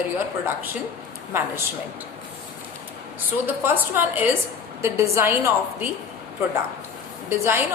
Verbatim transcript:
your production management. So the first one is the design of the product. Design